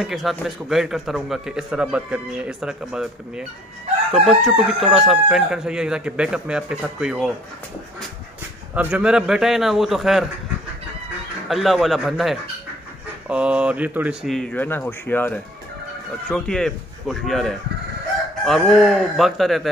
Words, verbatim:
के साथ मैं इसको गाइड करता रहूँगा कि इस तरह बात करनी है, इस तरह का बात करनी है। तो बच्चों को भी थोड़ा सा ट्रेन करना चाहिए ताकि बैकअप में आपके साथ कोई हो। अब जो मेरा बेटा है ना वो तो खैर अल्लाह वाला बंदा है और ये थोड़ी सी जो है ना होशियार है, और छोटी है होशियार है, और वो भागता रहता है।